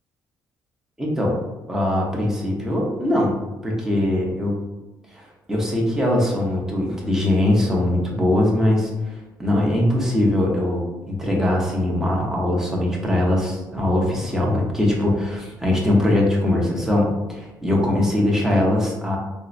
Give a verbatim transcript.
Então, a princípio, não, porque eu, eu sei que elas são muito inteligentes, são muito boas, mas não é impossível eu entregar assim uma aula somente para elas, aula oficial, né? Porque tipo, a gente tem um projeto de conversação e eu comecei a deixar elas